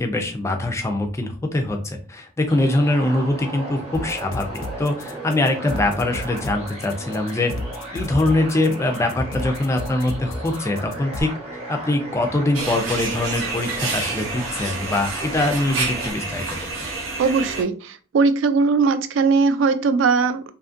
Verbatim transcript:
বেশ বাধার সম্মুখীন হতে হচ্ছে। দেখুন এ ধরনের অনুভূতি কিন্তু খুব স্বাভাবিক। তো আমি আরেকটা ব্যাপার আসলে জানতে চাচ্ছিলাম যে, এই ধরনের যে ব্যা ব্যাপারটা যখন আপনার মধ্যে হচ্ছে, তখন ঠিক আপনি কতদিন পর, পর এই ধরনের পরীক্ষাটা আসলে দিচ্ছেন? বা এটা নিয়ে যদি একটু বিস্তারিত বলতেন। অবশ্যই। পরীক্ষাগুলোর মাঝখানে হয়তোবা